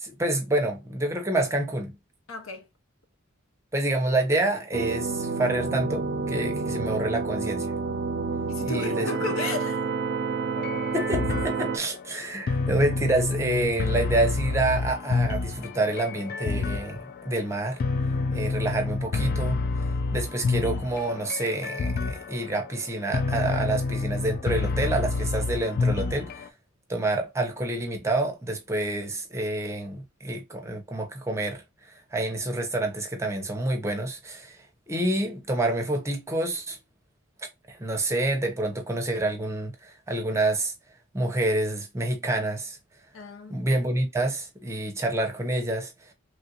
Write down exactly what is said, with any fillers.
Pues bueno, yo creo que más Cancún. Ah, ok. Pues digamos, la idea es farrear tanto que, que se me borre la conciencia. ¿Y si te Y vuelves loco? después, no mentiras, eh, la idea es ir a, a- a disfrutar el ambiente eh, del mar, eh, relajarme un poquito. Después quiero como, no sé, ir a piscina, a, a las piscinas dentro del hotel, a las fiestas de dentro del hotel, tomar alcohol ilimitado, después eh, y co- eh, como que comer ahí en esos restaurantes que también son muy buenos y tomarme foticos, no sé, de pronto conocer algún, algunas mujeres mexicanas Ah, bien bonitas y charlar con ellas.